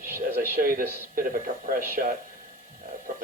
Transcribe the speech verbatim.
As I show you this bit of a compressed shot uh, from